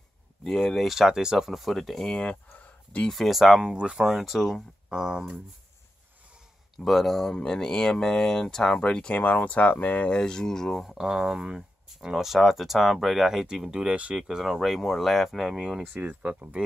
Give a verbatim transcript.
yeah, they shot themselves in the foot at the end. Defense I'm referring to. Um, but um, in the end, man, Tom Brady came out on top, man, as usual. Um, you know, shout out to Tom Brady. I hate to even do that shit because I know Ray Moore laughing at me when he see this fucking video.